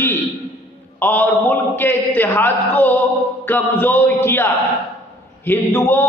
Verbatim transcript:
और मुल्क के इत्तेहाद को कमजोर किया। हिंदुओं